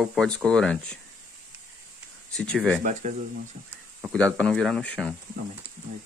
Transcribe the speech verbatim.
o pó descolorante. Se tiver. Bate com as duas mãos. Cuidado pra não virar no chão. Não, mas...